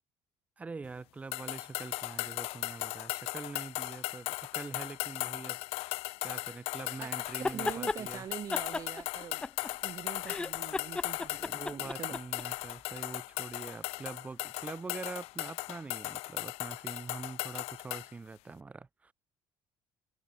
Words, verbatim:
अरे यार क्लब वाली शक्ल कहाँ है, जैसा तुमने बताया शक्ल नहीं दी है, पर शक्ल है लेकिन वही अब क्या करें, क्लब में एंट्री नहीं मिल पाती है। नहीं आ रही यार, वो बात नहीं है सर, सही वो छोड़िए आप, क्लब क्लब वगैरह अपना अपना नहीं है, मतलब अपना सीन, हम थोड़ा कुछ और सीन रहता है हमारा।